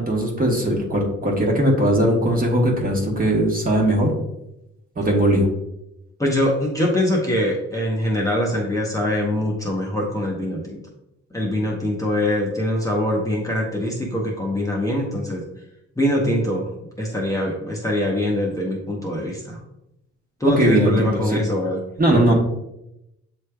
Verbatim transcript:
Entonces, pues el cual- cualquiera que me puedas dar un consejo que creas tú que sabe mejor, no tengo lío. Pues yo, yo pienso que en general la sangría sabe mucho mejor con el vino tinto. El vino tinto es- tiene un sabor bien característico que combina bien, entonces vino tinto estaría, estaría bien desde mi punto de vista. Tú no Ok, tienes vino problema tinto, con sí. eso, ¿verdad? No, no, no.